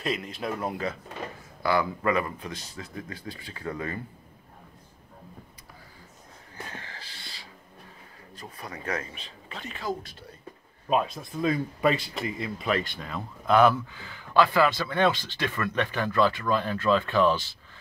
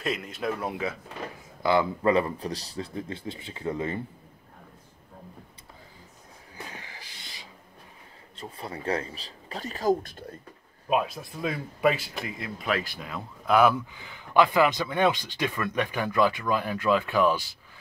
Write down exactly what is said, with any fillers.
pin is no longer um, relevant for this this, this this particular loom. Yes. It's all fun and games. Bloody cold today. Right, so that's the loom basically in place now. Um, I found something else that's different left-hand drive to right-hand drive cars.